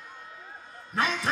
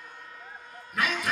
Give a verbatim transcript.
No